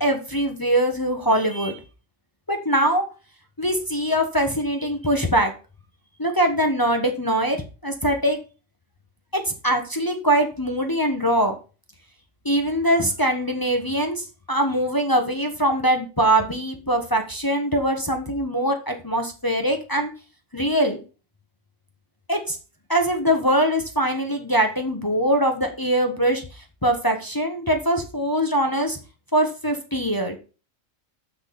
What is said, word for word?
everywhere through Hollywood. But now we see a fascinating pushback. Look at the Nordic noir aesthetic. It's actually quite moody and raw. Even the Scandinavians are moving away from that Barbie perfection towards something more atmospheric and real. It's as if the world is finally getting bored of the airbrushed perfection that was forced on us for fifty years.